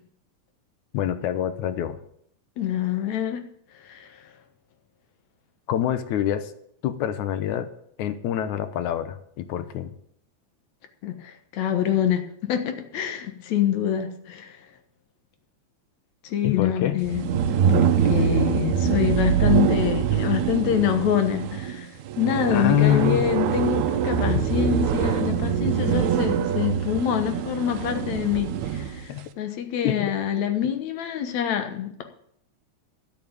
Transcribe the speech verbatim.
Bueno, te hago otra yo. A ver. ¿Cómo describirías tu personalidad en una sola palabra y por qué? Cabrona, sin dudas. ¿Y Sí, por no, qué? eh, porque soy bastante, bastante enojona. Nada me cae Ah, bien, tengo poca paciencia. La paciencia ya se, se esfumó, no forma parte de mí. Así que a la mínima ya